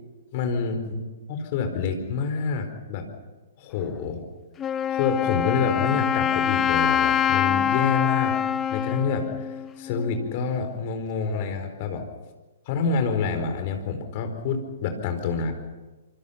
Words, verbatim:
มัน คือแบบเล็กมาก แบบ โอ้โฮ คือแบบผมก็เลยแบบไม่อยากกลับไปอีกเลยอะ แบบมันแย่มาก แม้กระทั่งที่แบบเซอร์วิซก็งง ๆ อะไรอะครับ แต่แบบเขาทำงานโรงแรมอะ อันเนี้ยผมก็พูดแบบตามตรงนะ